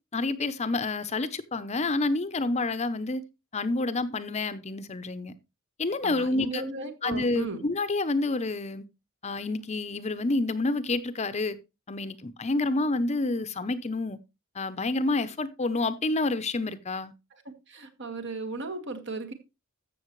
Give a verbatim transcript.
நெறைய பேர் சம அ சலிச்சுப்பாங்க. ஆனா நீங்க ரொம்ப அழகா வந்து அன்போட தான் பண்ணுவேன் அப்படின்னு சொல்றீங்க. என்னென்ன ஆமா. நீங்க உங்களுக்கு வந்து இப்போ அது ம். முன்னாடியே வந்து ஒரு அ இன்னைக்கு இவரு வந்து இந்த உணவு கேட்டிருக்காரு. நம்ம இன்னைக்கு பயங்கரமா வந்து சமைக்கணும். அ பயங்கரமா எஃபோர்ட் போடணும் அப்படின்லாம் ஒரு விஷயம் இருக்கா? அவரு உணவ பொறுத்தவரைக்கும்